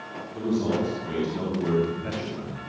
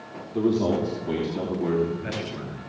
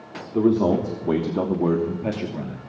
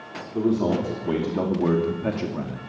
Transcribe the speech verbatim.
The result weighted on the word Petrograd.